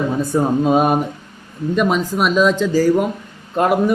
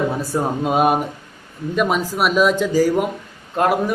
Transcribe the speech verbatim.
മനസ്സ് നന്നതാണ്. എൻ്റെ മനസ്സ് നല്ലതാ വെച്ചാൽ ദൈവം കടന്നു